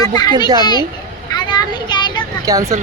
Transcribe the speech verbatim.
book केली आम्ही cancel